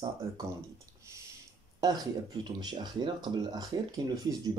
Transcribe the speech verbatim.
Sa Candide. أخي بلوتو ماشي أخيرا قبل الأخير كاين لو فيس دو